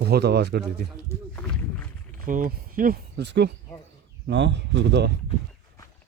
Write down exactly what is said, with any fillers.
बहुत आवाज़ कर दी थी। So you, let's go now to the